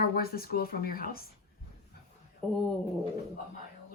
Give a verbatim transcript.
Where's the school from your house? Oh. A mile.